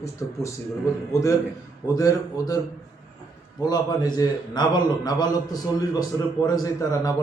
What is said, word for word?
পুস্তক পড়ছি ওদের ওদের ওদের পোলাপানে যে নাবালক নাবালক তো চল্লিশ বছরের পরে যে তারা নাবালক